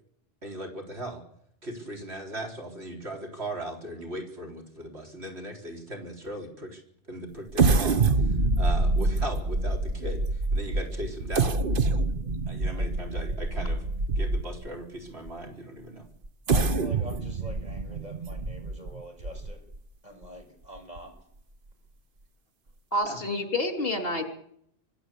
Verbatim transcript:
And you're like, what the hell? Kid's freezing his ass off, and then you drive the car out there and you wait for him with, for the bus, and then the next day he's ten minutes early, pricks him the prick uh, without without the kid, and then you got to chase him down. Uh, you know, many times I, I kind of gave the bus driver a piece of my mind. You don't even know. I feel like I'm just like angry that my neighbors are well adjusted, and like I'm not. Austin, you gave me an idea.